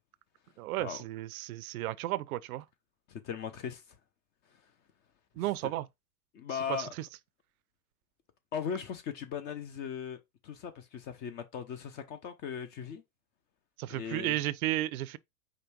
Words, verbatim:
Ouais, Waouh. c'est c'est c'est incurable, quoi, tu vois. C'est tellement triste. Non, ça C'est- va. C'est pas si Bah, triste. en vrai, je pense que tu banalises euh, tout ça parce que ça fait maintenant deux cent cinquante ans que tu vis. Ça fait plus. Et Et j'ai fait, j'ai fait.